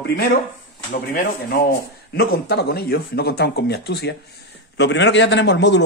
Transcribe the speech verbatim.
Primero, lo primero, que no, no contaba con ello, no contaban con mi astucia, lo primero que ya tenemos el módulo